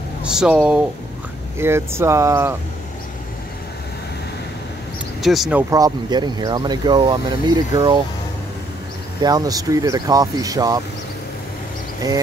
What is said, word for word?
So it's uh, just no problem getting here. I'm gonna go, I'm gonna meet a girl down the street at a coffee shop, and